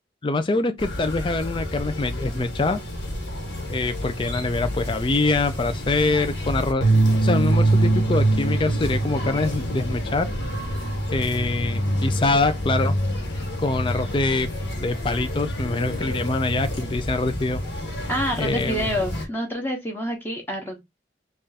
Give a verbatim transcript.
Lo más seguro es que tal vez hagan una carne esme- esmechada, eh, porque en la nevera pues había para hacer con arroz. O sea, un almuerzo típico aquí en mi casa sería como carne des- desmechada, eh, guisada, claro, con arroz de, de palitos, me imagino que le llaman allá, aquí le dicen arroz de fideo. Ah, arroz de Eh, fideos. Nosotros le decimos aquí arroz.